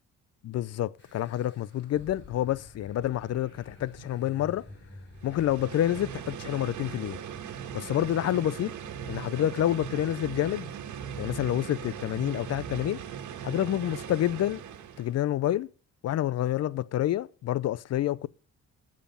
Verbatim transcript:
بالظبط، كلام حضرتك مظبوط جدا. هو بس يعني بدل ما حضرتك هتحتاج تشحن الموبايل مره، ممكن لو البطاريه نزلت تحتاج تشحنه مرتين في اليوم. بس برضه ده حل بسيط، ان حضرتك لو البطاريه نزلت جامد، يعني مثلا لو وصلت ل ثمانين او تحت ثمانين، حضرتك ممكن بسيطه جدا تجيب لنا الموبايل، واحنا بنغير لك بطاريه برضه اصليه وكل